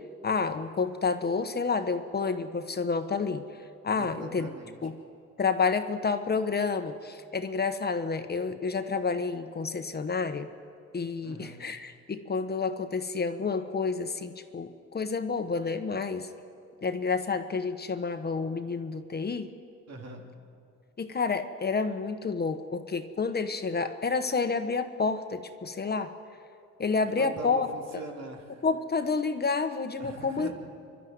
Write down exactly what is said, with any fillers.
Ah, um computador, sei lá, deu pane, o profissional tá ali. Ah, entendeu? Exatamente. Tipo, trabalha com tal programa. Era engraçado, né? Eu, eu já trabalhei em concessionária e, Uhum. e quando acontecia alguma coisa assim, tipo, coisa boba, né? Mas era engraçado que a gente chamava o menino do T I. Aham. E, cara, era muito louco, porque quando ele chegava, era só ele abrir a porta, tipo, sei lá. Ele E abria a voltava a porta, funcionar. o computador ligava. Eu digo, como.